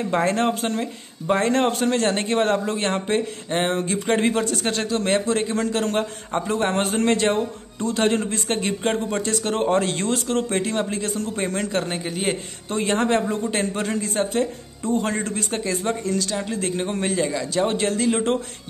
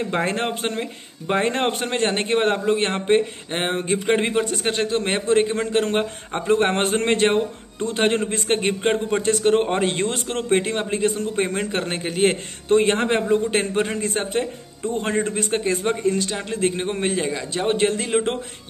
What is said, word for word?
Bye now option में। Bye now option में जाने के बाद आप लोग यहाँ पे गिफ्ट कार्ड भी परचेस कर सकते हो। मैं आपको रेकमेंड करूंगा आप लोग अमेजोन में जाओ, टू थाउजेंड रुपीज का गिफ्ट कार्ड को परचेस करो और यूज करो पेटीएम एप्लीकेशन को पेमेंट करने के लिए। तो यहाँ पे आप लोग को टेन परसेंट के हिसाब से टू हंड्रेड रुपीज का कैशबैक इंस्टेंटली देखने को मिल जाएगा। जाओ जल्दी लूटो,